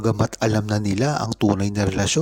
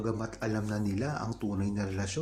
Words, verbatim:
Bagamat alam na nila ang tunay na relasyon